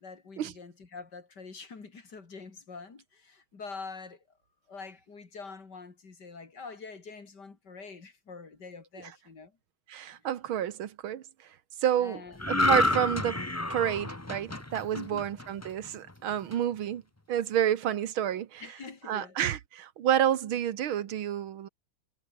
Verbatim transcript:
that we began to have that tradition because of James Bond. But like, we don't want to say like, oh yeah, James Bond parade for Day of Death, you know. Of course, of course. So Um, apart from the parade, right, that was born from this um, movie, it's a very funny story. Uh, yes. What else do you do? Do you